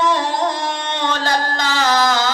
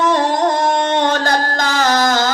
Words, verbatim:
আল্লাহ